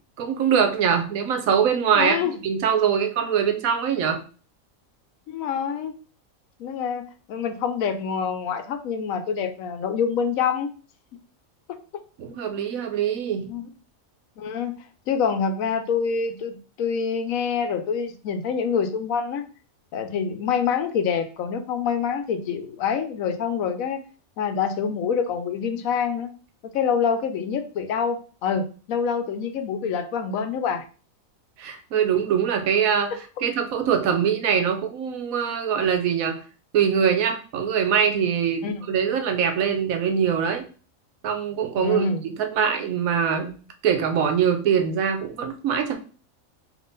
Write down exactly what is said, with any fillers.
cũng cũng được nhở, nếu mà xấu bên ngoài á thì Ừ, mình trau dồi cái con người bên trong ấy nhở. đúng rồi. Nên là mình không đẹp ngo- ngoại thất nhưng mà tôi đẹp là nội dung bên trong. Cũng hợp lý, hợp lý. Ừ. Chứ còn thật ra tôi tôi tôi nghe rồi tôi nhìn thấy những người xung quanh á, ờ, thì may mắn thì đẹp, còn nếu không may mắn thì chịu ấy, rồi xong rồi cái à, đã sửa mũi rồi còn bị viêm xoang nữa, cái lâu lâu cái bị nhức bị đau, ừ lâu lâu tự nhiên cái mũi bị lệch qua một bên nữa bà. Thôi đúng đúng là cái à, cái th- phẫu thuật thẩm mỹ này nó cũng à, gọi là gì nhở, tùy người nhá, có người may thì Ừ. tôi thấy rất là đẹp lên, đẹp lên nhiều đấy, xong cũng có người Ừ. chỉ thất bại mà kể cả bỏ nhiều tiền ra cũng vẫn mãi chẳng